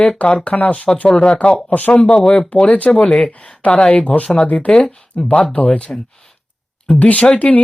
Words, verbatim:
কারখানা সচল রাখা অসম্ভব হয়ে পড়েছে বলে তারা এই ঘোষণা দিতে বাধ্য হয়েছেন। বিষয়টি